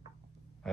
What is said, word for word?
(no speech)